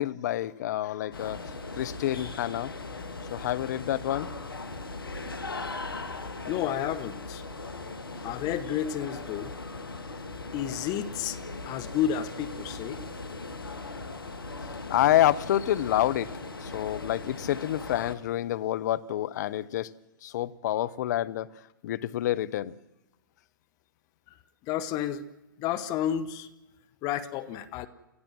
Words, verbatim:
by uh, like uh, Christine Hanna. So have you read that one? No, I haven't. I've heard great things though. Is it as good as people say? I absolutely loved it. So like it's set in France during the World War Two, and it's just so powerful and uh, beautifully written. That sounds that sounds right up my alley.